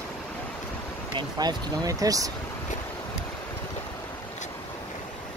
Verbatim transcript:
and five kilometers.